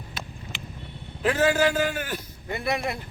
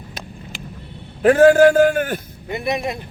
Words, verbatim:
రండి రండి రండి రండి రండి రండి